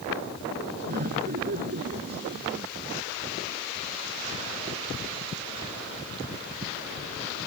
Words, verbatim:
(no speech)